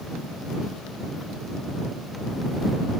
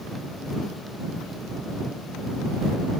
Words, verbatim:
(no speech)